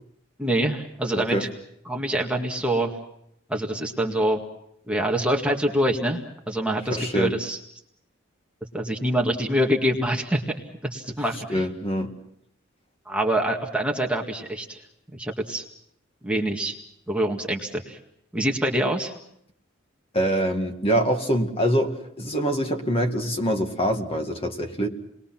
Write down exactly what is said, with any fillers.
Nee, also Okay. damit komme ich einfach nicht so, also das ist dann so, ja, das läuft halt so durch, ne? Also man hat das Gefühl, Verstehe. dass, dass da sich niemand richtig Mühe gegeben hat, das zu machen. Verstehe, ja. Aber auf der anderen Seite habe ich echt, ich habe jetzt wenig Berührungsängste. Wie sieht's bei dir aus? Ähm, ja, auch so, also es ist immer so, ich habe gemerkt, es ist immer so phasenweise tatsächlich.